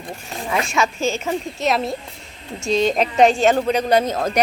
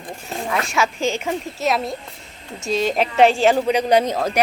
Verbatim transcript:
আর সাথে এখান থেকে আমি যে একটা এই যে অ্যালোভেরাগুলো আমি